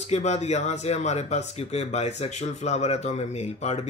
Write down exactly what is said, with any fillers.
उसके बाद यहाँ से हमारे पास क्योंकि बाइसेक्सुअल फ्लावर है तो हमें मेल पार्ट भी